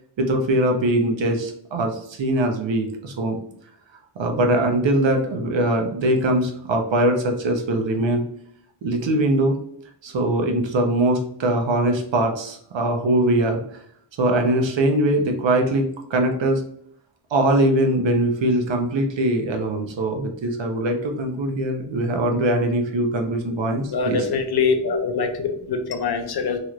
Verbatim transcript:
without fear of being judged or seen as weak. So, uh, but until that uh, day comes, our private success will remain little window so into the most uh, honest parts of who we are. So, and in a strange way, they quietly connect us all even when we feel completely alone. So, with this, I would like to conclude here. Do you have, want to add any few conclusion points, Uh, please? Definitely, I would like to conclude from my end side as